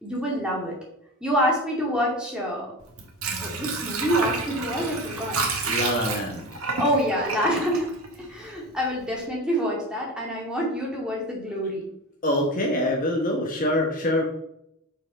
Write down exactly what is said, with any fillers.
You will love it. You asked me to watch uh, which movie you asked me to watch? I forgot. La La Land. Oh yeah, that. I will definitely watch that, and I want you to watch The Glory. Okay, I will do. Sure, sure.